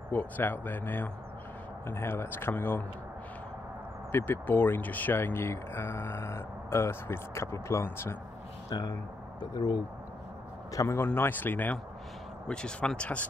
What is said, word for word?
what's out there now and how that's coming on. Be a bit boring just showing you uh, Earth with a couple of plants in it, um, but they're all coming on nicely now, which is fantastic.